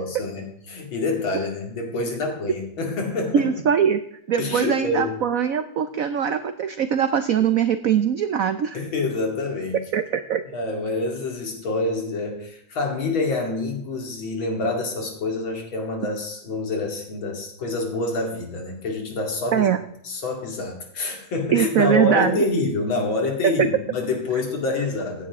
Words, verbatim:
Nossa, né? E detalhe, né? Depois ainda apanha. Isso aí. Depois ainda É, apanha porque não era para ter feito. Ainda fala assim, eu não me arrependi de nada. exatamente. É, mas essas histórias de família e amigos e lembrar dessas coisas, acho que é uma das, vamos dizer assim, das coisas boas da vida, né? Que a gente dá só risada, É, só risada. isso é Na hora é verdade. terrível, na hora é terrível, mas depois tu dá risada.